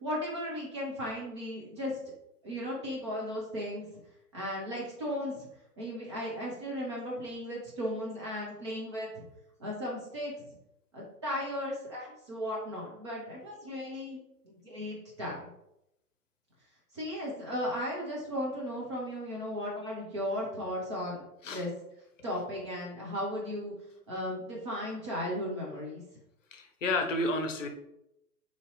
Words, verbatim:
whatever we can find, we just, you know, take all those things. And like stones, i, we- I I still remember playing with stones and playing with uh, some sticks, uh, tires and so whatnot, but it was really great time. So yes, uh, I just want to know from you, you know, what are your thoughts on this topic, and how would you um, define childhood memories? Yeah, to be honest with